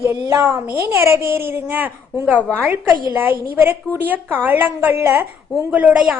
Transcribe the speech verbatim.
எல்லாமே நிறைவேறிடுங்க. உங்க வாழ்க்கையில இனி வரக்கூடிய காலங்கள்ல உங்களுடைய